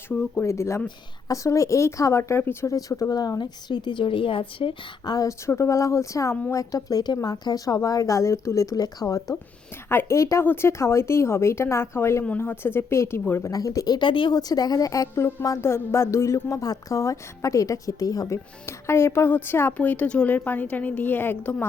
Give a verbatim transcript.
শুরু করে দিলাম। আসলে এই খাবারটার পিছনে ছোটোবেলার অনেক স্মৃতি জড়িয়ে আছে। আর ছোটোবেলা হচ্ছে আম্মু একটা প্লেটে মাখায় সবার গালে তুলে তুলে খাওয়াতো, আর এইটা হচ্ছে খাওয়াইতেই হবে, এটা না খাওয়াইলে মনে হচ্ছে যে পেটই ভরবে না। কিন্তু এটা দিয়ে হচ্ছে দেখা যায় এক লুকমা বা দুই লুকমা ভাত খাওয়া হয়, বাট এটা খেতেই হবে। আর এরপর হচ্ছে আপু এই তো ঝোলের পানি টানি দিয়ে একদম